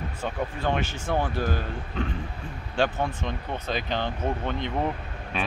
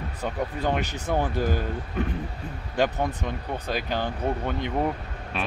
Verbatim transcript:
C'est encore plus enrichissant hein, d'apprendre sur une course avec un gros gros niveau. Mmh.